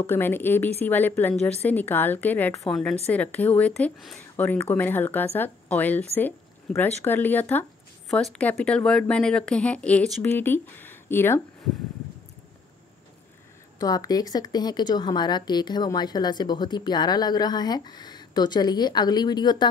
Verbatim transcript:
कि मैंने A B C वाले प्लंजर से निकाल के रेड फॉन्डेंट से रखे हुए थे और इनको मैंने हल्का सा ऑयल से ब्रश कर लिया था। फर्स्ट कैपिटल वर्ड मैंने रखे हैं एच बी डी, इरम। तो आप देख सकते हैं कि जो हमारा केक है वो माशाल्लाह से बहुत ही प्यारा लग रहा है। तो चलिए अगली वीडियो तक